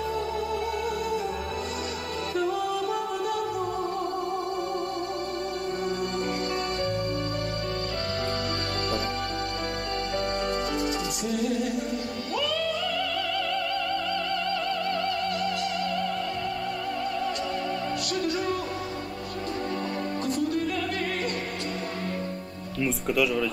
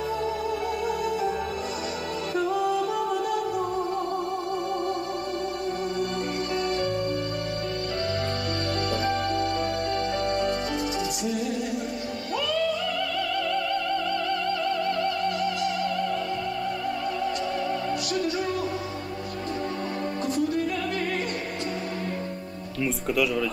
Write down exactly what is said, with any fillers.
Музыка тоже вроде